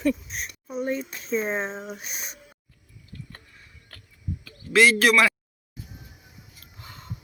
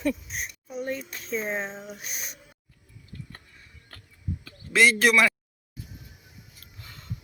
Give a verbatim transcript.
Lipias. Video man.